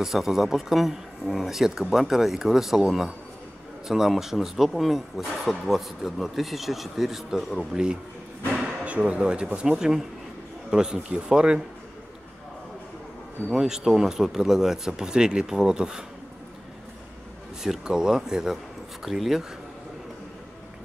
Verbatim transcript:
С автозапуском, сетка бампера и ковры салона. Цена машины с допами восемьсот двадцать одна тысяча четыреста рублей. Еще раз давайте посмотрим. Простенькие фары. Ну и что у нас тут предлагается? Повторитель поворотов, зеркала. Это в крыльях.